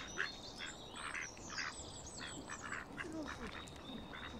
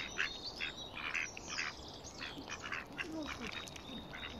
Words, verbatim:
Ну,